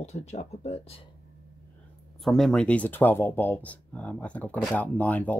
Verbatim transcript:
voltage up a bit. From memory, these are twelve volt bulbs. Um, I think I've got about nine volts.